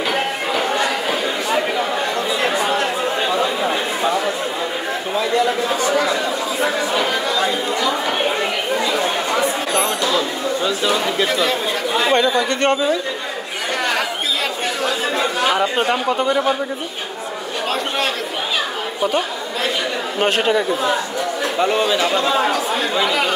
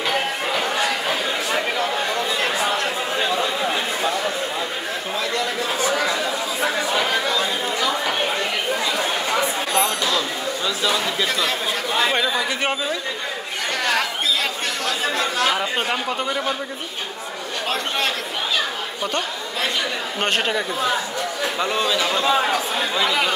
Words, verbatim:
এটা কয় কেজি হবে ভাই? আর আপনার দাম কত করে পড়বে কেজি? কত? নয়শো টাকা কেজি। ভালো হবে না?